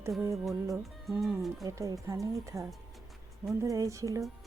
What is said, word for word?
হয়ে বলল, হুম এটা এখানেই থাক। বন্ধুরা, এই ছিল